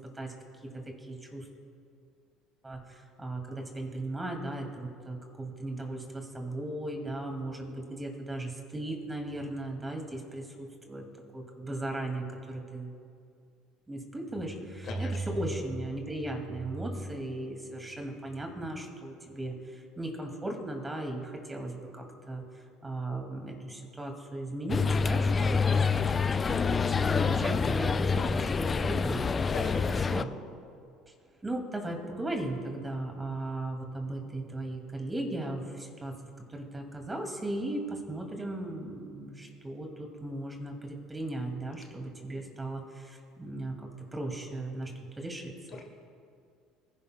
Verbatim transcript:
пытать какие-то такие чувства, а, когда тебя не принимают, да, это вот э, какого-то недовольства собой, да, может быть, где-то даже стыд, наверное, да, здесь присутствует такой как бы заранее, который ты испытываешь. Это все Конечно. очень э, неприятные эмоции, и совершенно понятно, что тебе некомфортно, да, и хотелось бы как-то а, эту ситуацию изменить, да, чтобы ну, давай поговорим тогда а, вот об этой твоей коллеге, а в ситуации, в которой ты оказался, и посмотрим, что тут можно предпринять, да, чтобы тебе стало м, как-то проще на что-то решиться.